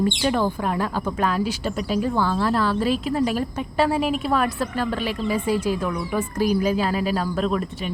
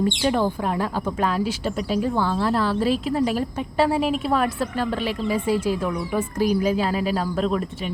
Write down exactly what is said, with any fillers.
Limited ഓഫറാണ്. അപ്പോൾ plant ഇഷ്ടപ്പെട്ടെങ്കിൽ വാങ്ങാൻ ആഗ്രഹിക്കുന്നുണ്ടെങ്കിൽ പെട്ടെന്ന് തന്നെ എനിക്ക് വാട്സപ്പ് നമ്പറിലേക്ക് മെസ്സേജ് ചെയ്തോളൂ കേട്ടോ. സ്ക്രീനിൽ ഞാൻ എൻ്റെ നമ്പർ കൊടുത്തിട്ടുണ്ട്.